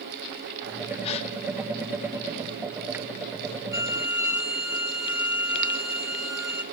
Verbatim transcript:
(no speech)